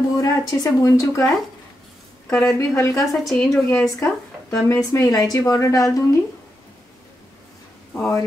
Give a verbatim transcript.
पूरा अच्छे से भून चुका है, कलर भी हल्का सा चेंज हो गया है इसका। तो अब मैं इसमें इलायची पाउडर डाल दूंगी और